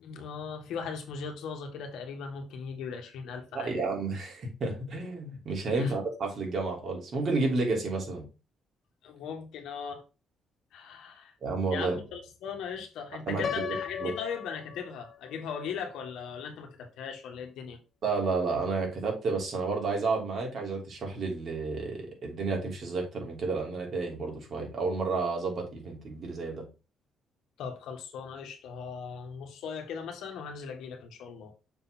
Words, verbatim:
اه، في واحد اسمه زياد زوزة كده تقريبا ممكن يجي بالعشرين ألف لا عادي. يا عم. مش هينفع نتحف للجامعة خالص، ممكن نجيب ليجاسي مثلا. ممكن اه. يا عم يا عم والله. خلصانة قشطة. انت اعتمدت كتبت الحاجات دي؟ الأسبوع. طيب انا كاتبها، اجيبها واجيلك ولا ولا انت ما كتبتهاش ولا ايه الدنيا؟ لا لا لا، انا كتبت، بس انا برضه عايز اقعد معاك، عايزك تشرح لي ال- الدنيا هتمشي ازاي اكتر من كده، لان انا تايه برضه شويه، اول مره اظبط ايفنت كبير زي ده. طب خلصانة قشطة، نصاية كده مثلا وهنزل اجيلك ان شاء الله.